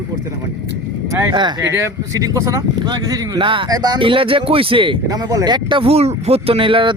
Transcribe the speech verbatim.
করতে না মানে এটা সিটিং করছ না না ইলা যে কইছে একটা ফুল ফুটতো না ইলা